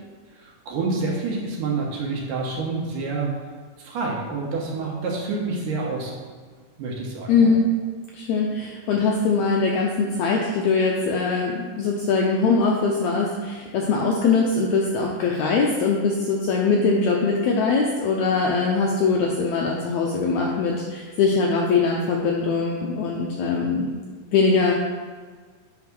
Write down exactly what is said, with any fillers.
Grundsätzlich ist man natürlich da schon sehr frei und das macht das füllt mich sehr aus, möchte ich sagen. Mhm, schön. Und hast du mal in der ganzen Zeit, die du jetzt, äh, sozusagen im Homeoffice warst, das mal ausgenutzt und bist auch gereist und bist sozusagen mit dem Job mitgereist oder, ähm, hast du das immer dann zu Hause gemacht mit sicherer W L A N-Verbindung und, ähm, weniger